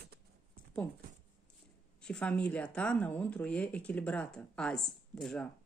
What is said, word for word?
Punct. Și familia ta înăuntru e echilibrată, azi, deja.